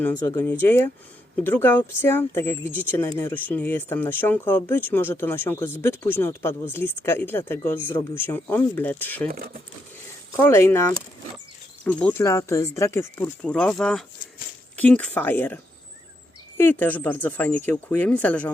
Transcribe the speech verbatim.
Nic złego nie dzieje. Druga opcja, tak jak widzicie, na jednej roślinie jest tam nasionko. Być może to nasionko zbyt późno odpadło z listka i dlatego zrobił się on bledszy. Kolejna butla to jest drakiew purpurowa King Fire. I też bardzo fajnie kiełkuje. Mi zależało